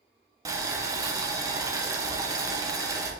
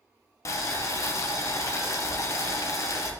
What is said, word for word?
(no speech)